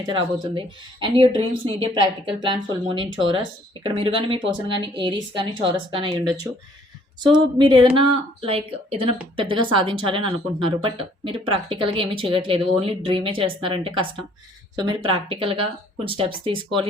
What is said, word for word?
అయితే రాబోతుంది. And your dreams need a practical plan. Full moon in చౌరస్. ఇక్కడ మీరు కానీ మీ పర్సన్ కానీ ఏరీస్ కానీ చౌరస్ కానీ అయి ఉండొచ్చు. సో మీరు ఏదైనా లైక్ ఏదైనా పెద్దగా సాధించాలని అనుకుంటున్నారు, బట్ మీరు ప్రాక్టికల్గా ఏమీ చేయట్లేదు, ఓన్లీ డ్రీమే చేస్తున్నారంటే కష్టం. సో మీరు ప్రాక్టికల్గా కొన్ని స్టెప్స్ తీసుకోవాలి,